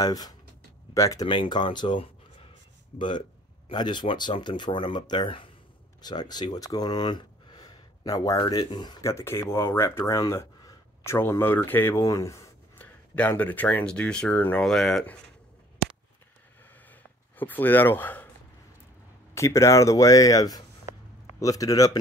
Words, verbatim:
Back to main console, but I just want something for when I'm up there so I can see what's going on. And I wired it and got the cable all wrapped around the trolling motor cable and down to the transducer and all that. Hopefully that'll keep it out of the way. I've lifted it up and